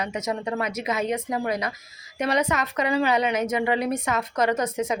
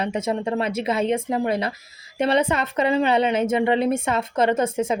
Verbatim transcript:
आणि त्याच्यानंतर माझी घाई असल्यामुळे ना ते मला साफ करायला मिळालं नाही. जनरली मी साफ करत असते सगळ्या